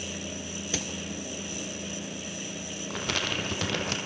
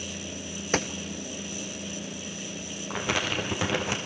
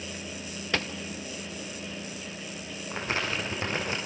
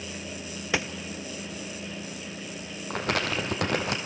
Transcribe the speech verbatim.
(no speech)